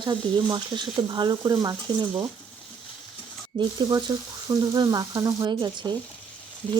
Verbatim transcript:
দিয়ে মশলার সাথে ভালো করে মাখিয়ে নেব। দেখতে পাচ্ছ খুব সুন্দরভাবে মাখানো হয়ে গেছে।